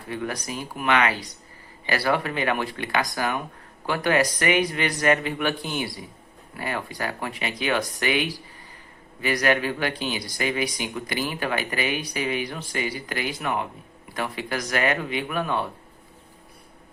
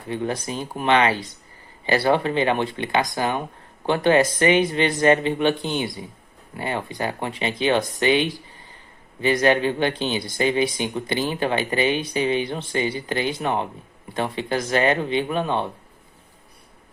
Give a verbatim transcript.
vírgula cinco mais, resolve a primeira multiplicação, quanto é seis vezes zero vírgula quinze? Né? Eu fiz a continha aqui, ó, seis vezes zero vírgula quinze, seis vezes cinco, trinta, vai três, seis vezes um, seis, e três, nove. Então fica zero vírgula nove.